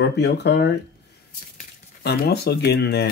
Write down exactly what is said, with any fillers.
Scorpio card. I'm also getting that